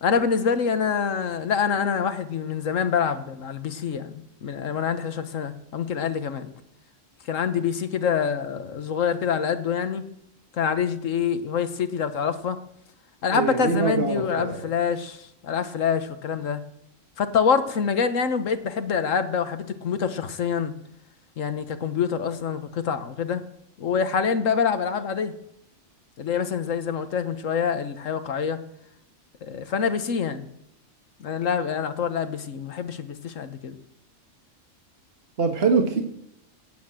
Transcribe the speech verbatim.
انا بالنسبه لي انا لا انا انا واحد من زمان بلعب على البي سي يعني من وانا عندي حداشر سنه ممكن اقل كمان. كان عندي بي سي كده صغير كده على قده يعني. كان عليه جي تي اي فايس سيتي لو تعرفها. العاب بقى بتاعت دي برضه زمان دي والعاب اعرفها. فلاش العاب فلاش والكلام ده. فاتطورت في المجال يعني وبقيت بحب الالعاب بقى وحبيت الكمبيوتر شخصيا يعني ككمبيوتر اصلا وكقطع وكده. وحاليا بقى بلعب العاب عاديه اللي هي مثلا زي زي ما قلت لك من شويه الحياه واقعيه. آه، فانا بي سي يعني. انا لاعب انا اعتبر لاعب بي سي ما بحبش البلاي ستيشن قد كده. طب حلو كتير.